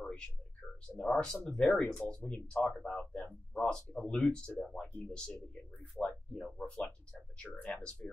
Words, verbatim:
separation that occurs. And there are some variables, we didn't even talk about them. Ross alludes to them, like emissivity and reflect, you know, reflected temperature and atmosphere.